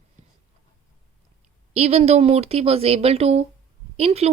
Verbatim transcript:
Even though Murthy was able to influence